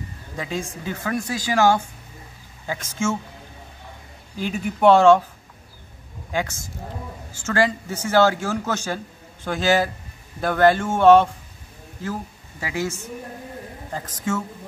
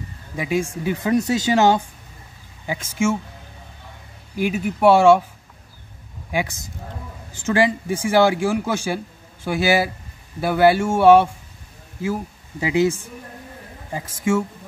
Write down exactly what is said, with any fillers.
that is differentiation of x cube e to the power of x. Student, this is our given question. So here the value of u, that is x cube